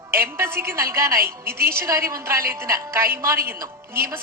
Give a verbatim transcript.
എംബസിക്ക് നൽകാനായി വിദേശകാര്യ മന്ത്രാലയത്തിന് കൈമാറിയെന്നും നിയമ